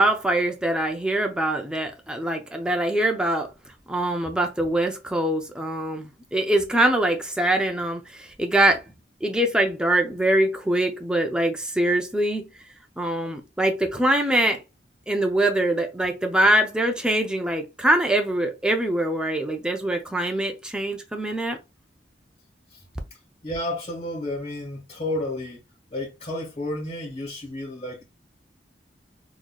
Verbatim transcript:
wildfires that I hear about that like that I hear about um about the West Coast, um it, it's kind of like sad, and um it got it gets like dark very quick, but like seriously, um like the climate and the weather, that like the vibes, they're changing like kind of everywhere everywhere, right? Like that's where climate change come in at. Yeah, absolutely. I mean, totally. Like California used to be like